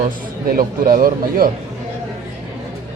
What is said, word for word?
del obturador mayor.